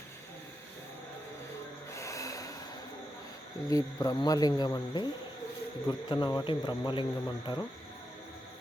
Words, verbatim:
ఇది బ్రహ్మలింగం అండి, గుర్తున్న వాటి బ్రహ్మలింగం అంటారు.